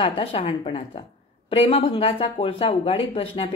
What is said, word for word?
आता शहाणपणाचा. प्रेमभंगाचा कोळसा उगाडीत बसण्यापेक्षा